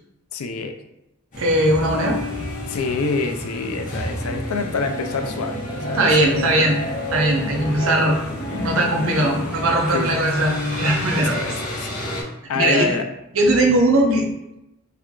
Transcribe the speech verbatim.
Sí, Eh, ¿una moneda? sí, sí, esa, esa es para, para empezar suave, Está ¿sabes? bien, está bien, está bien. Hay que empezar no tan complicado. No va a romperme la cabeza. Mira, primero. Eso, eso, eso. A ver, Mira, a yo, ver. yo te tengo uno que